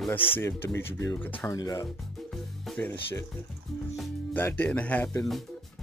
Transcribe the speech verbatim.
Let's see if Dimitri Bieber could turn it up, finish it. That didn't happen.